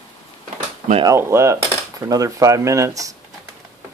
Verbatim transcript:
my outlet for another five minutes.